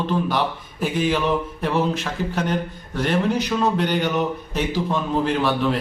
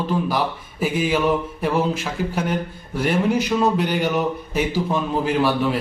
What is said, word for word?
নতুন ধাপ এগিয়ে গেল এবং শাকিব খানের রেমিনেশনও বেড়ে গেল এই তুফান মুভির মাধ্যমে।